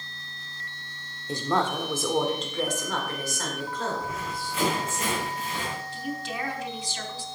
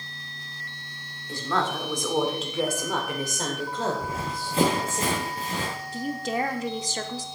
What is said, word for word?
His mother was ordered to dress him up in his Sunday clothes. Do you dare, under these circumstances,